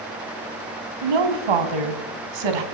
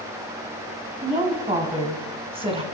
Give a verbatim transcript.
"No, father," said